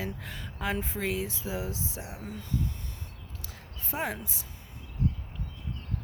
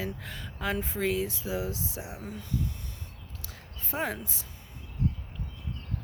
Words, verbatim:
and unfreeze those um, funds.